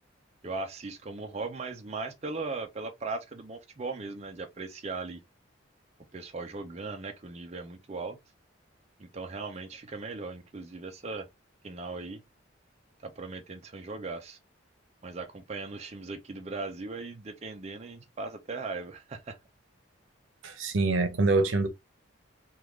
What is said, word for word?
Eu assisto como hobby, mas mais pela, pela prática do bom futebol mesmo, né? De apreciar ali o pessoal jogando, né? Que o nível é muito alto. Então realmente fica melhor. Inclusive essa final aí tá prometendo ser um jogaço. Mas acompanhando os times aqui do Brasil, aí dependendo, a gente passa até raiva. Sim, é, quando é o time do